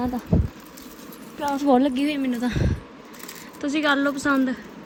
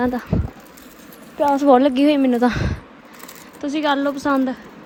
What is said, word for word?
ਪਿਆਸ ਬਹੁਤ ਲੱਗੀ ਹੋਈ ਮੈਨੂੰ ਤਾਂ। ਤੁਸੀਂ ਕਰ ਲਓ ਪਸੰਦ।